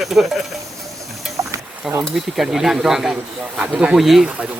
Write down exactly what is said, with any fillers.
ครับผมวิธีการกินที่ถูกต้องตัวผู้ยี้